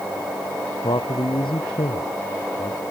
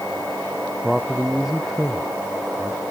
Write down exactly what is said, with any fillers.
Welcome to Easy Training.